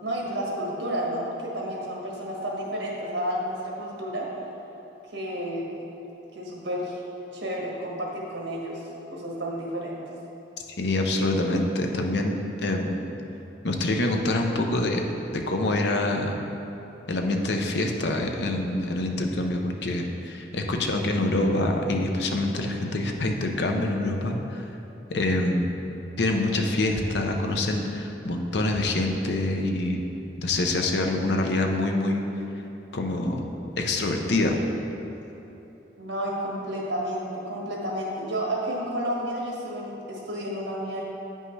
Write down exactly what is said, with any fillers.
No, y las culturas, ¿no? Que también son personas tan diferentes a nuestra cultura que, que es súper chévere compartir con ellos cosas tan diferentes. Sí, absolutamente. También em, me gustaría que me contara un poco de, de cómo era el ambiente de fiesta en, en el intercambio, porque he escuchado que en Europa, y especialmente la gente que está de intercambio en Europa, em, tienen muchas fiestas, conocen montones de gente y no sé, se hace algo- una realidad muy, muy como extrovertida. No, y completamente, completamente. Yo aquí en Colombia, yo estuve en- estudié en una universidad